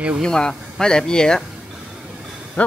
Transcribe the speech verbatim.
nhiều nhưng mà máy đẹp như vậy á.